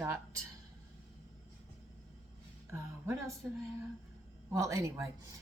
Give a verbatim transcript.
got, uh, what else did I have? Well, anyway,